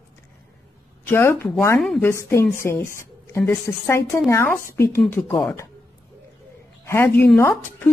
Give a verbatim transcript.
Job one verse ten says, and this is Satan now speaking to God, have you not put